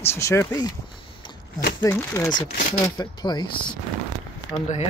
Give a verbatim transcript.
It's for Sherpy. I think there's a perfect place under here.